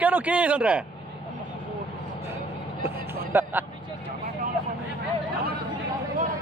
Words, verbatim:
Perché não quis, André?